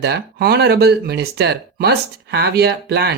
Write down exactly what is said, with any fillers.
The Honorable Minister must have a plan